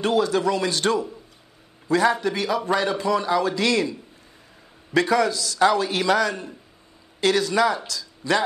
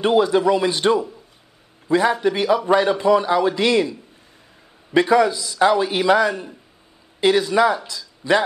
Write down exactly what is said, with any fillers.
do as the Romans do. We have to be upright upon our deen, because our iman, it is not